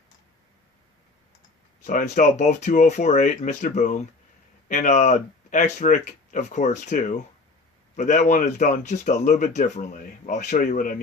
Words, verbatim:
So I installed both two oh four eight and Mister Boom. And uh, X-Rick, of course, too. But that one is done just a little bit differently. I'll show you what I mean.